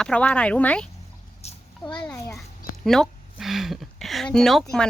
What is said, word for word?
เพราะว่าอะไรรู้ไหมเพราะว่าอะไรอะนกนกมัน